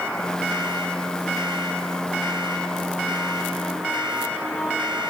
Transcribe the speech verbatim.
(no speech)